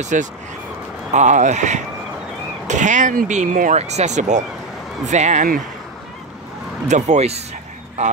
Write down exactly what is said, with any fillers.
uh, can be more accessible than the voice